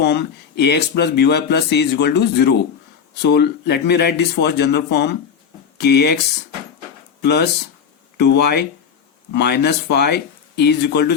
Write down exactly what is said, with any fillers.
form ax plus by plus c is equal to zero. So let me write this first general form, kx plus two y minus five is equal to